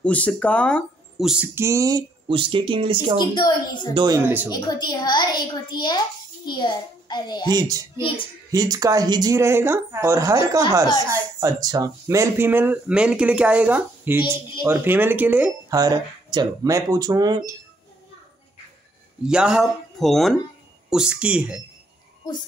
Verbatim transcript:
उसका, उसकी, उसके की इंग्लिश क्या होगी? दो इंग्लिश दो इंग्लिश होगी, एक होती है हर, एक होती है हियर। अरे हिज, हिज हिज का हिज ही रहेगा और हर का हर्स। अच्छा, मेल फीमेल, मेल के लिए क्या आएगा? हिज और फीमेल के लिए हर। चलो मैं पूछूं, यह फोन उसकी है। उस